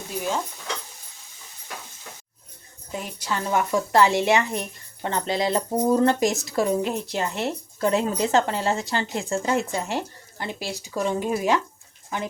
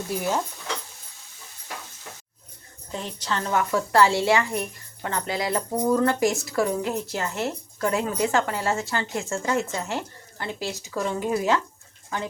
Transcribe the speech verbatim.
देऊयात. तर हे छान वाफत आलेले आहे, पण आपल्याला याला पूर्ण पेस्ट करून घ्यायची आहे. कढईमध्येच आपण याला असं छान ठेचत राहायचं आहे आणि पेस्ट करून घेऊया. आणि